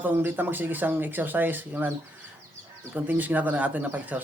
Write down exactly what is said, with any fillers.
Kung di ta magsige isang exercise, yun, i-continuous ginatan ang atin na pag-exercise.